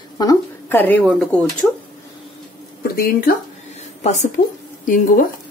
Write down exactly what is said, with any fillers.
మనం కర్రీ వండుకోవచ్చు. ఇప్పుడు దీంట్లో పసుపు, ఇంగువ,